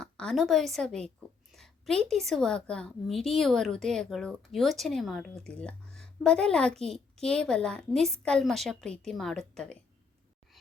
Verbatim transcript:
ಅನುಭವಿಸಬೇಕು. ಪ್ರೀತಿಸುವಾಗ ಮಿಡಿಯುವ ಹೃದಯಗಳು ಯೋಚನೆ ಮಾಡುವುದಿಲ್ಲ, ಬದಲಾಗಿ ಕೇವಲ ನಿಷ್ಕಲ್ಮಶ ಪ್ರೀತಿ ಮಾಡುತ್ತವೆ.